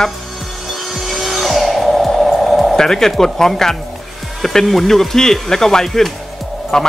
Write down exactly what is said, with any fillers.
ครับแต่ถ้าเกิดกดพร้อมกันจะเป็นหมุนอยู่กับที่แล้วก็ไวขึ้นประมาณ